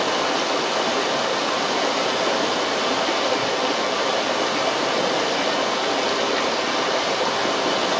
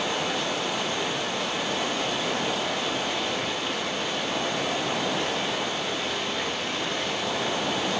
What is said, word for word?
(no speech)